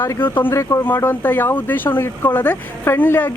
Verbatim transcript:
ಯಾರಿಗೂ ತೊಂದರೆ ಮಾಡುವಂಥ ಯಾವ ಉದ್ದೇಶವನ್ನು ಇಟ್ಕೊಳ್ಳದೆ ಫ್ರೆಂಡ್ಲಿ ಆಗಿ